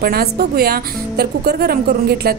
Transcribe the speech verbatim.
पण आज बघूया. तर कुकर गरम करून घेतला.